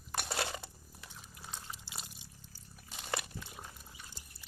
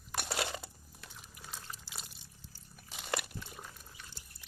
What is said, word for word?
(no speech)